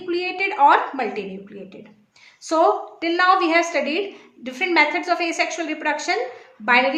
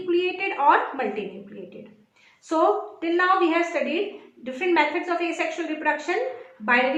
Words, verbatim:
nucleated or multinucleated. So till now we have studied different methods of asexual reproduction: binary